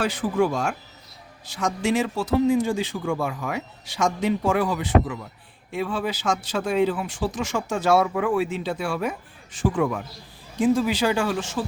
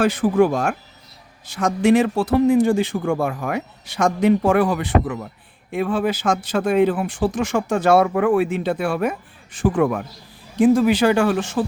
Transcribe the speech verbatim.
হয় শুক্রবার, সাত দিনের প্রথম দিন যদি শুক্রবার হয় সাত দিন পরেও হবে শুক্রবার। এভাবে সাত সাথে এইরকম সতেরো সপ্তাহ যাওয়ার পরে ওই দিনটাতে হবে শুক্রবার। কিন্তু বিষয়টা হলো